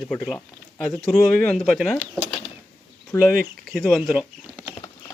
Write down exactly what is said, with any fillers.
போட்டுக்கலாம். அது துருவவே வந்து பார்த்திங்கன்னா ஃபுல்லாகவே இது வந்துடும்.